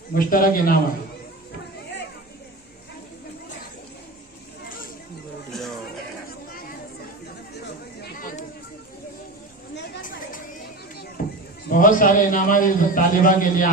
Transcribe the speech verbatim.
मुश्तरक इनाम आहे। बहुत सारे इनाम तालिबा के लिए